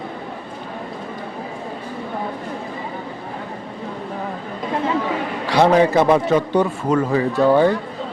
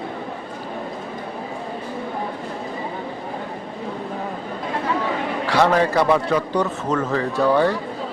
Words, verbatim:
খানায় কাবার চত্বর ফুল হয়ে যাওয়ায়